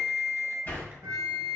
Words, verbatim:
(no speech)